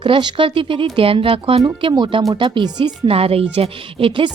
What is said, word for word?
Crush કરતી ફેરી ધ્યાન રાખવાનું કે મોટા મોટા પીસીસ ના રહી જાય. એટલે